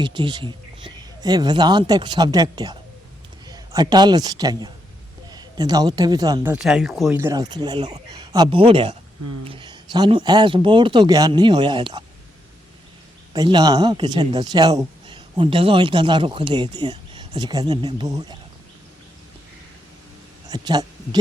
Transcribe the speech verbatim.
ਕੀਤੀ ਸੀ। ਇਹ ਵਿਧਾਨਤ ਇੱਕ ਸਬਜੈਕਟ ਆ, ਅਟਲ ਸੱਚਾਈਆਂ, ਜਿੱਦਾਂ ਉੱਥੇ ਵੀ ਤੁਹਾਨੂੰ ਦੱਸਿਆ ਸੀ ਕੋਈ ਦਰਖਤ ਲੈ ਲਓ, ਆ ਬੋਰਡ ਆ, ਸਾਨੂੰ ਇਸ ਬੋਰਡ ਤੋਂ ਗਿਆਨ ਨਹੀਂ ਹੋਇਆ ਇਹਦਾ, ਪਹਿਲਾਂ ਕਿਸੇ ਨੇ ਦੱਸਿਆ ਹੋ। ਹੁਣ ਜਦੋਂ ਇੱਦਾਂ ਦਾ ਰੁੱਖ ਦੇਖਦੇ ਹਾਂ ਅਸੀਂ ਕਹਿੰਦੇ ਨੇ ਬੋਰਡ ਆ। ਅੱਛਾ।